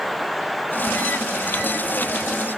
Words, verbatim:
(no speech)